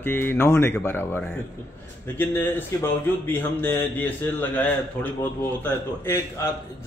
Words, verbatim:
कि न होने के बराबर है। लेकिन इसके बावजूद भी हमने डी एस एल लगाया, थोड़ी बहुत वो होता है तो एक